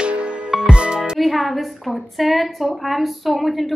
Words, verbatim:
We have a Scotch set. So I'm so much into